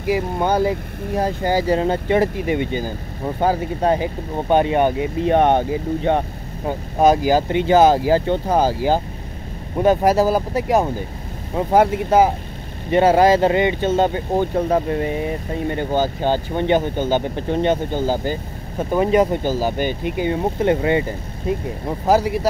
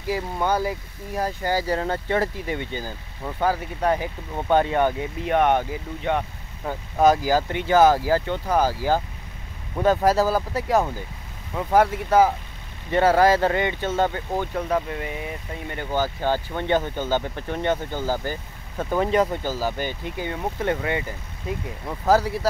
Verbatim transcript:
कि मालिक इहा शइ जरा ना चढ़ती ते विच हुण फर्ज़ किता एक व्यापारी आ गए, बिया आ गए, दूजा आ गया, तीजा आ गया, चौथा आ गया, उनका फायदा वाला पता क्या होंगे। हुण फर्ज़ किता जरा राय का रेट चलता पे वो चलता पे वे सही मेरे को आख्या छवंजा सौ चलता पे, पचवंजा सौ चलता पे, सतवंजा सौ चलता पे, ठीक है, ये मुख्तलिफ रेट हैं, ठीक है। हुण फर्ज़ किता